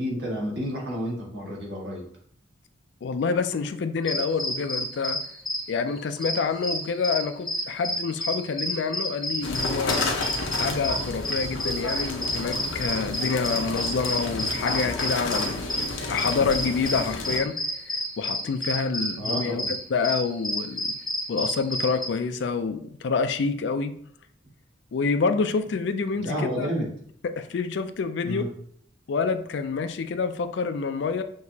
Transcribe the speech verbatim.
انت لما تيجي نروح انا وانت في مره كده قريب. والله بس نشوف الدنيا الاول وكده. انت يعني انت سمعت عنه وكده؟ انا كنت حد من اصحابي كلمني عنه قال لي هو حاجه خرافيه جدا يعني. هناك الدنيا منظمه وحاجه كده على الحضاره الجديده حرفيا، وحاطين فيها اه طبعا. المومياوات بقى وال- والاثار بطريقه كويسه وطريقه شيك قوي. وبرضه شفت فيديو ميمز لا هو كده. جامد. في شفت فيديو مم. ولد كان ماشي كده مفكر ان الميه